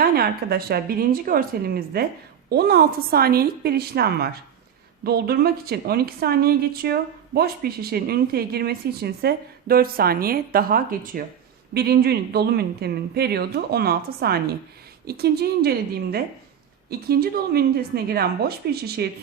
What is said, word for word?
Yani arkadaşlar birinci görselimizde on altı saniyelik bir işlem var. Doldurmak için on iki saniye geçiyor. Boş bir şişenin üniteye girmesi için ise dört saniye daha geçiyor. Birinci ünite dolum ünitemin periyodu on altı saniye. İkinciyi incelediğimde ikinci dolum ünitesine giren boş bir şişeye